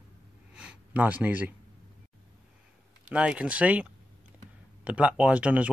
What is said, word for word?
Nice and easy. Now you can see the black wire's done as well.